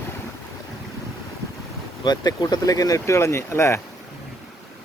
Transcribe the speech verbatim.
ഒറ്റക്കൂട്ടത്തിലേക്ക് തന്നെ ഇട്ട് കളഞ്ഞ് അല്ലേ?